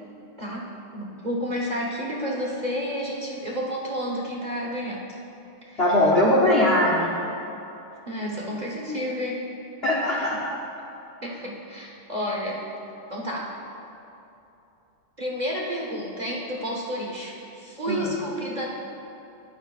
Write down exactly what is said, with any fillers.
tá? Vou começar aqui, depois você e a gente, eu vou pontuando quem tá ganhando. Tá bom, eu vou ganhar, hein? É, eu sou competitiva, hein? Olha, então tá. Primeira pergunta, hein, do ponto turístico. Fui Hum. esculpida.